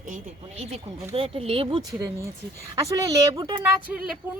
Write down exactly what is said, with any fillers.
এই দেখুন এই দেখুন বন্ধুরা একটা লেবু ছিঁড়ে নিয়েছি। আসলে লেবুটা না ছিঁড়লে পূর্ণ